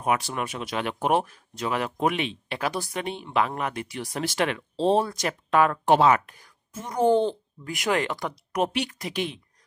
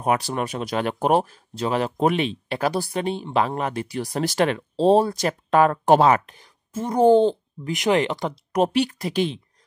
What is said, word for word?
WhatsApp number সঙ্গে যোগাযোগ করো। যোগাযোগ করলেই একাদশ শ্রেণী বাংলা দ্বিতীয় সেমিস্টারের অল চ্যাপ্টার কভার্ড পুরো বিষয়ে অর্থাৎ টপিক থেকেই